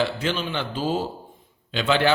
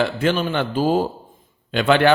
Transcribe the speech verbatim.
denominador é variável